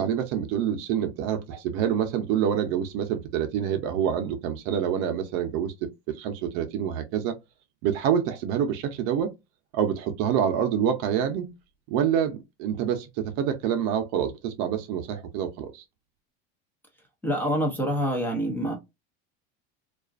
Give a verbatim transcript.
عليه مثلًا بتقول له السِن بتاعها بتحسبها له مثلًا بتقول لو أنا اتجوزت مثلًا في تلاتين هيبقى هو عنده كام سَنة، لو أنا مثلًا اتجوزت في الخمسة وتلاتين وهكذا، بتحاول تحسبها له بالشكل دوّة أو بتحطها له على أرض الواقع يعني، والّا أنت بس بتتفادى الكلام معاه وخلاص، بتسمع بس النصايح وكده وخلاص؟ لأ، هو أنا بصراحة يعني ما